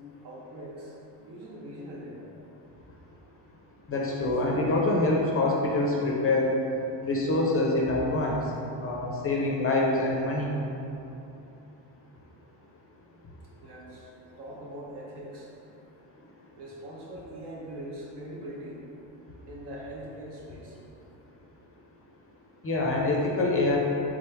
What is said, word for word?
That's true, and it also helps hospitals prepare resources in advance, uh, saving lives and money. Let's talk about ethics. Responsible A I builds credibility in the healthcare space. Yeah, and ethical A I